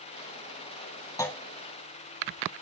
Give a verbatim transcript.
(no speech)